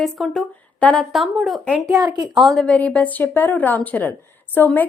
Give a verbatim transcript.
చేసుకుంటూ తన తమ్ముడు ఎన్టీఆర్ కి ఆల్ ది వెరీ బెస్ట్ చెప్పారు రామ్ చరణ్. సో